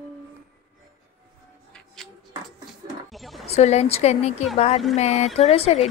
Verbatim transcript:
so lunch करने के बाद मैं थोड़ा सा